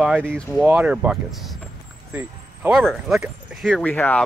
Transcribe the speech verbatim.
Buy these water buckets. See, however, look here we have